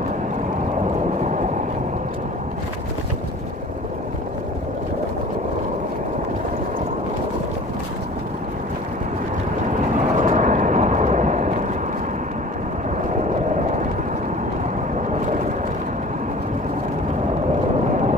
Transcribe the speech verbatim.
(no speech)